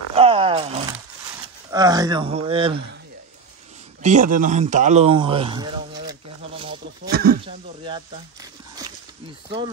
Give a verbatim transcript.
Ah, ay, don Joel. Dígate, nos sentalo, don Joel. Vieron a ver que solo nosotros solo echando riata y solo